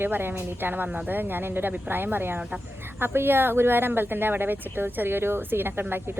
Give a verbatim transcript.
പറയാൻ വേണ്ടിയിട്ടാണ് വന്നത്. ഞാൻ എൻ്റെ ഒരു അഭിപ്രായം പറയാൻ കേട്ടോ. അപ്പോൾ ഈ ഗുരുവായൂർ അമ്പലത്തിൻ്റെ അവിടെ വെച്ചിട്ട് ചെറിയൊരു സീനൊക്കെ ഉണ്ടാക്കിയിട്ട്